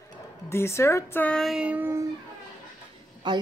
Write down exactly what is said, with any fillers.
Dessert time!